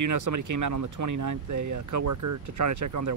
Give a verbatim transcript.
You know, somebody came out on the twenty-ninth, a uh, coworker, to try to check on their